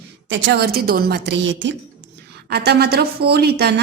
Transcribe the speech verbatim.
त्याच्यावरती दोन मात्रे येतील. आता मात्र फोल लिहिताना